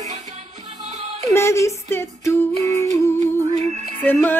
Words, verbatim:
me diste tú, se marchó.